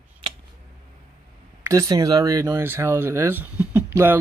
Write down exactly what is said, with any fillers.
This thing is already annoying as hell as it is.